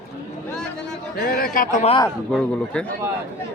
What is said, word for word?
গরুগুলোকে